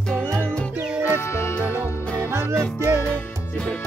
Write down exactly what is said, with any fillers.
Todas las mujeres cuando el hombre más las quiere siempre